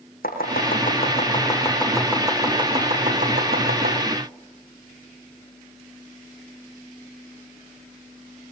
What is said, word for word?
(no speech)